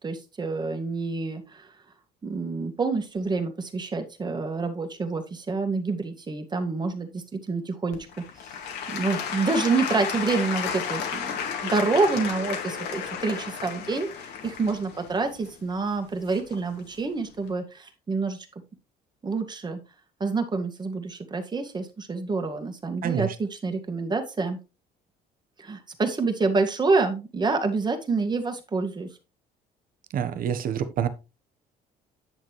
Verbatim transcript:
То есть, э, не, м, полностью время посвящать, э, рабочее в офисе, а на гибриде. И там можно действительно тихонечко, ну, даже не тратя время на вот эту дорогу на офис, вот эти три часа в день, их можно потратить на предварительное обучение, чтобы немножечко лучше ознакомиться с будущей профессией. Слушай, здорово, на самом деле, Конечно. отличная рекомендация. Спасибо тебе большое. Я обязательно ей воспользуюсь. А, если вдруг пона